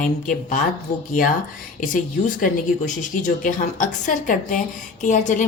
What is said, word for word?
time के बाद वो किया, इसे यूज़ करने की कोशिश की, जो कि हम अक्सर करते हैं कि यार चलें